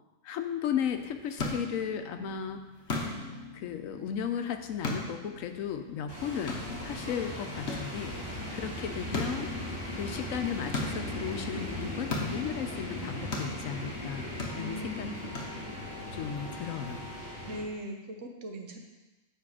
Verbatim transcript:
한 분의 템플스테이를 아마 그 운영을 하진 않을 거고 그래도 몇 분을 하실 것 같은데, 그렇게 되면 그 시간에 맞춰서 들어오시는 분과 대응을 할 수 있는 방법도 있지 않을까 하는 생각이 좀 들어요. 네, 그것도 괜찮